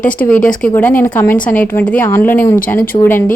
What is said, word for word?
Latest వీడియోస్కి కూడా నేను కమెంట్స్ అనేటువంటిది ఆన్లోనే ఉంచాను, చూడండి.